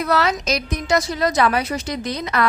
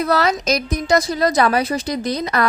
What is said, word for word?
One এর দিনটা ছিল জামাই ষষ্ঠীর দিন।